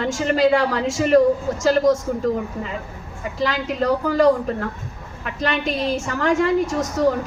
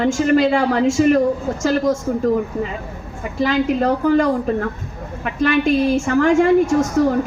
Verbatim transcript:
మనుషుల మీద మనుషులు ఉచ్చలు పోసుకుంటూ ఉంటున్నారు. అట్లాంటి లోకంలో ఉంటున్నాం. అట్లాంటి సమాజాన్ని చూస్తూ ఉంటున్నాం.